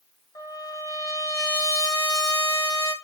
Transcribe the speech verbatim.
(no speech)